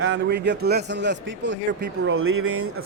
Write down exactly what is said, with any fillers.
And we get less and less people here. People are leaving.